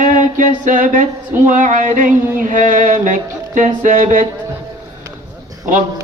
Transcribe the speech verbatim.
كسبت وعليها ما اكتسبت.